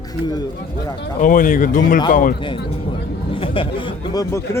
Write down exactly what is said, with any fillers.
그 뭐랄까 어머니 그 눈물방울 네, 눈물 뭐, 뭐 그런